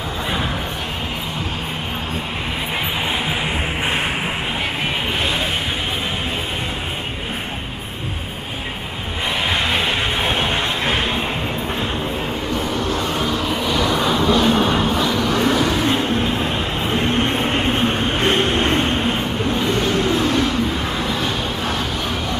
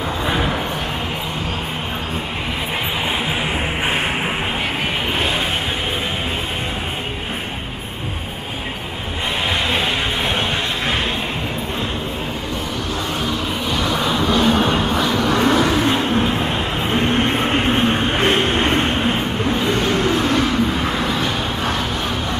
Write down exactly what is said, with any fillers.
(no speech)